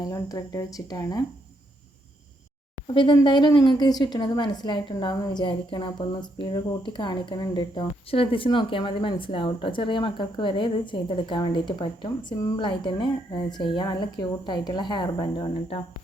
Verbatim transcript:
Nylon thread വെച്ചിട്ടാണ്. അപ്പോൾ ഇതെന്തായാലും നിങ്ങൾക്ക് ചുറ്റുന്നത് മനസ്സിലായിട്ടുണ്ടാവും എന്ന് വിചാരിക്കണം. അപ്പോൾ ഒന്ന് സ്പീഡ് കൂട്ടി കാണിക്കണുണ്ട് കേട്ടോ. ശ്രദ്ധിച്ച് നോക്കിയാൽ മതി, മനസ്സിലാവും കേട്ടോ. ചെറിയ മക്കൾക്ക് വരെ ഇത് ചെയ്തെടുക്കാൻ വേണ്ടിയിട്ട് പറ്റും. സിമ്പിളായിട്ട് തന്നെ ചെയ്യാം. നല്ല ക്യൂട്ടായിട്ടുള്ള ഹെയർ ബാൻഡാണ് കേട്ടോ.